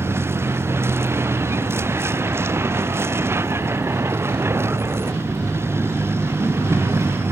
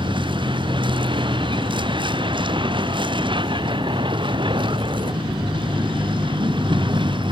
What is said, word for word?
(no speech)